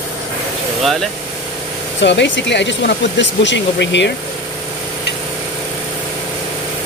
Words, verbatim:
شغالة. So basically I just want to put this bushing over here.